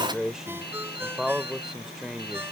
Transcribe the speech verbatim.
inspiration and followed with some strangers.